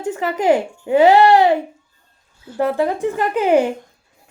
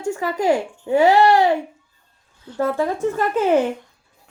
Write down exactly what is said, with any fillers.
কাকে? এই দাঁত দেখাচ্ছিস কাকে?